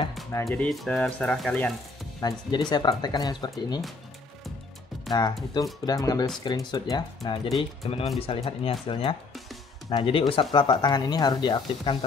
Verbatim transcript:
Nah, jadi terserah kalian. Nah, jadi saya praktekkan yang seperti ini. Nah, itu udah mengambil screenshot ya. Nah, jadi teman-teman bisa lihat ini hasilnya. Nah, jadi usap telapak tangan ini harus diaktifkan